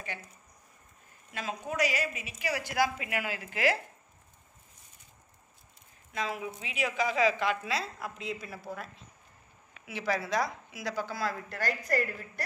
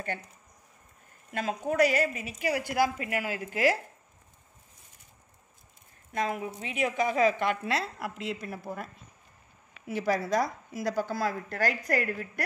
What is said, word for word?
Second நம்ம கூடையே இப்படி நிற்க வச்சு தான் பின்னணும். இதுக்கு நான் உங்களுக்கு வீடியோக்காக காட்டினேன், அப்படியே பின்ன போகிறேன். இங்கே பாருங்கதா, இந்த பக்கமாக விட்டு ரைட் சைடு விட்டு